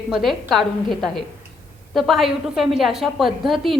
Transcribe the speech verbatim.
मध्ये काढून घेत आहे. तर पहा यूट्यूब फॅमिली, अशा पद्धतीने